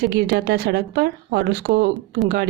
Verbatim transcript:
से गिर जाता है सड़क पर और उसको गाड़ी